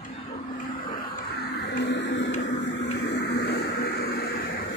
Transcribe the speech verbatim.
(no speech)